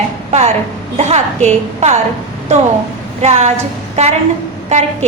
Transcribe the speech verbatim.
ਪਰ ਦਹਾਕੇ ਭਰ ਤੋਂ ਰਾਜ ਕਰਨ ਕਰਕੇ